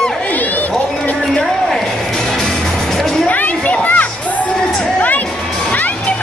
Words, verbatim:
Ball number nine. ninety bucks. Number ten.